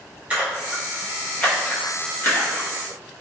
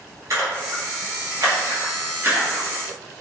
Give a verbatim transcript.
(no speech)